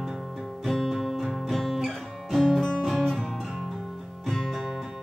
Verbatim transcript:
(no speech)